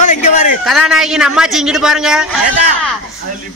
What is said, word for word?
கதாநாயகின் அம்மாச்சி இங்கிட்டு பாருங்க.